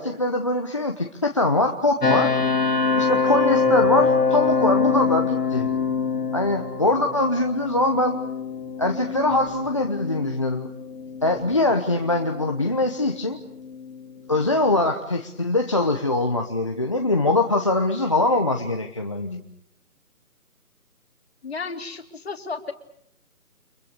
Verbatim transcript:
Erkeklerde böyle bir şey yok ki. Keten var, kot var, işte polyester var, pamuk var. Bu kadar, bitti. Hani oradan düşündüğün zaman ben erkeklere haksızlık edildiğini düşünüyorum. E, bir erkeğin bence bunu bilmesi için özel olarak tekstilde çalışıyor olması gerekiyor. Ne bileyim, moda tasarımcısı falan olması gerekiyor bence. Yani şu kısa sohbet